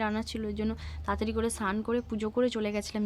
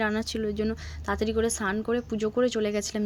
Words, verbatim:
রান্না ছিল ওই জন্য তাড়াতাড়ি করে স্নান করে পুজো করে চলে গেছিলাম